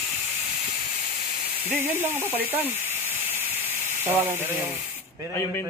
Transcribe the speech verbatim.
Hindi, yan lang ang papalitan. Tawagan pero yung, pero yung